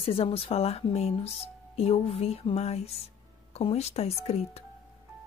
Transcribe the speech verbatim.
Precisamos falar menos e ouvir mais, como está escrito.